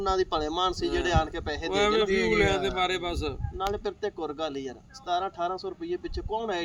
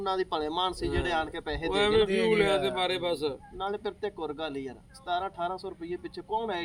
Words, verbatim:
ਉਹਨਾਂ ਦੀ ਭਲੇ ਮਾਨਸੀ ਜਿਹੜੇ ਆਣ ਕੇ ਪੈਸੇ ਦੇ ਗਏ ਨਾ, ਵਿਊ ਲਿਆ ਤੇ ਮਾਰੇ ਬਸ। ਨਾਲੇ ਫਿਰ ਤੇ ਕੁਰ ਗੱਲ ਯਾਰ ਸਤਾਰਾਂ ਅਠਾਰਾਂ ਸੌ ਰੁਪਏ ਪਿੱਛੇ ਕੌਣ